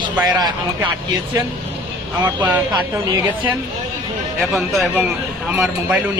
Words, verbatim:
ভাইরা আমাকে আটকিয়েছেন, আমার কার্ডটাও নিয়ে গেছেন এখন তো, এবং আমার মোবাইলও